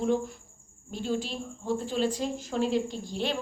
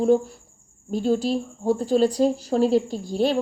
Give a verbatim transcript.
পুরো ভিডিওটি হতে চলেছে শনিদেবকে ঘিরে।